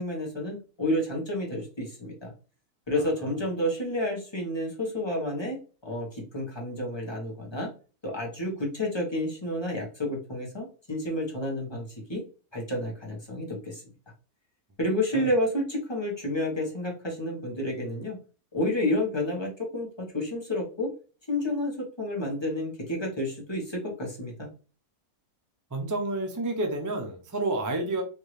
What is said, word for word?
측면에서는 오히려 장점이 될 수도 있습니다. 그래서 점점 더 신뢰할 수 있는 소수와만의 어, 깊은 감정을 나누거나 또 아주 구체적인 신호나 약속을 통해서 진심을 전하는 방식이 발전할 가능성이 높겠습니다. 그리고 신뢰와 솔직함을 중요하게 생각하시는 분들에게는요, 오히려 이런 변화가 조금 더 조심스럽고 신중한 소통을 만드는 계기가 될 수도 있을 것 같습니다. 감정을 숨기게 되면 서로 아이디어